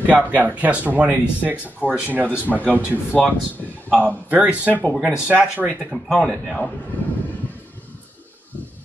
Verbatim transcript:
Got, got a Kester one eighty-six, of course, you know this is my go-to flux. Um, very simple, we're going to saturate the component now.